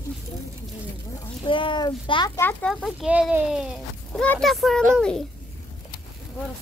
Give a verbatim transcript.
We're back at the beginning. We got that for Emily.